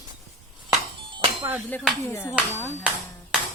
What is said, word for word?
পা দিলে এখন কি আছে বাবা